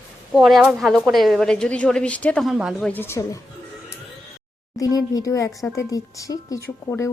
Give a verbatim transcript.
পরে আবার ভালো করে, এবারে যদি জোরে বৃষ্টি হয় তখন বাঁধবো। এই যে ছেলে দিনের ভিডিও একসাথে দিচ্ছি, কিছু করে